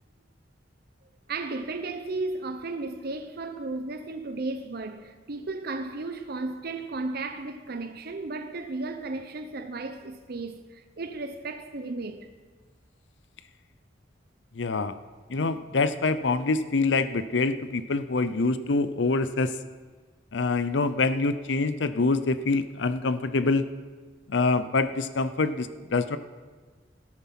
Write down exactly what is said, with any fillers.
And dependency is often mistaken for closeness in today's world. People confuse constant contact with connection, but the real connection survives space. It respects limit. Yeah, you know, that's why boundaries feel like betrayal to people who are used to over assess. Uh, you know, when you change the rules, they feel uncomfortable, uh, but discomfort dis- does not